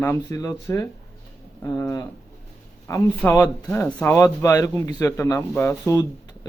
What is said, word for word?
নাম ছিল হচ্ছে আম সাওয়াদ, হ্যাঁ সাওয়াদ বা এরকম কিছু একটা নাম, বা সৌদ